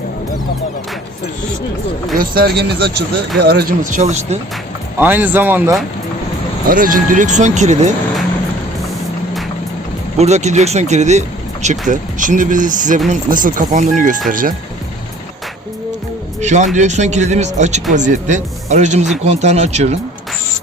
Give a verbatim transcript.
Göstergemiz açıldı ve aracımız çalıştı. Aynı zamanda aracın direksiyon kilidi, buradaki direksiyon kilidi çıktı. Şimdi biz size bunun nasıl kapandığını göstereceğim. Şu an direksiyon kilidimiz açık vaziyette. Aracımızın kontağını açıyorum.